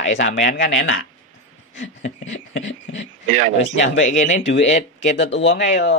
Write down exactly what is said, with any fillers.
kayak sampean kan enak. Iya. Terus nyampe kene duit ketut uangnya yo